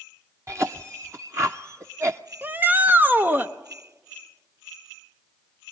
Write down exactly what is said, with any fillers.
No!